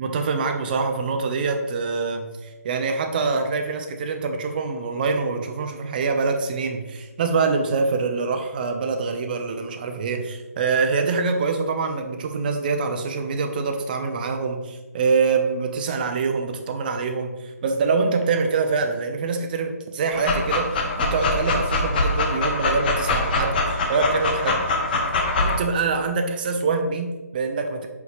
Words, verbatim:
متفق معاك بصراحة في النقطة ديت. آه، يعني حتى هتلاقي في ناس كتير انت بتشوفهم اونلاين وما بتشوفهمش في الحقيقة بقالك سنين. ناس بقى اللي مسافر، اللي راح آه، بلد غريبة، اللي مش عارف ايه. آه، هي دي حاجة كويسة طبعا انك بتشوف الناس ديت على السوشيال ميديا وبتقدر تتعامل معاهم. آه، بتسأل عليهم، بتطمن عليهم. بس ده لو انت بتعمل كده فعلا، لان في ناس كتير بت- زي حالاتي كده بتقعد تقلب على السوشيال ميديا طول اليوم من غير ما تسأل عن حد ولا تكلم حد. بتبقى عندك احساس وهمي بانك